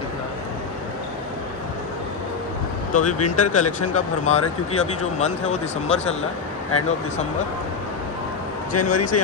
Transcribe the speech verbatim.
तो अभी winter collection का भरमार है, क्योंकि अभी जो मंथ है वो दिसंबर चल रहा है, एंड ऑफ दिसंबर। जनवरी से